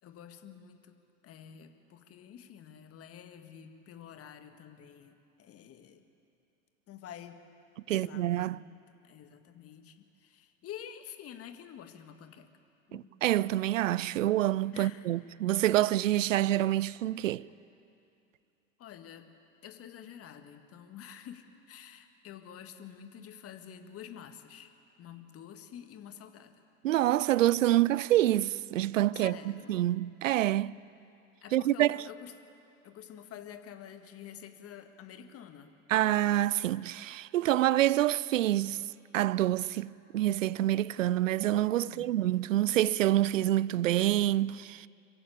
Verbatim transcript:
Eu gosto muito, é, porque, enfim, né? Leve pelo horário também. é, não vai pesar Exato. muito. É, exatamente. E, enfim, né? Quem não gosta de uma panqueca? É, eu também acho. Eu amo panqueca. Você gosta de rechear geralmente com o quê? Olha, eu sou exagerada, então eu gosto muito de fazer duas massas, uma doce e uma salgada. Nossa, doce eu nunca fiz de panqueca, Sério? assim. É. É Já porque fiz eu, eu, aqui. cos- eu costumo fazer aquela de receita americana. Ah, sim. Então, uma vez eu fiz a doce receita americana, mas eu não gostei Uhum. muito. Não sei se eu não fiz muito bem.